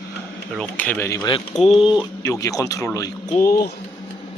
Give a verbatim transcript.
이렇게 매립을 했고, 여기에 컨트롤러 있고,